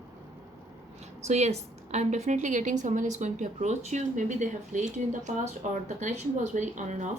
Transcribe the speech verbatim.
So yes, I'm definitely getting someone is going to approach you. Maybe they have played you in the past, or the connection was very on and off.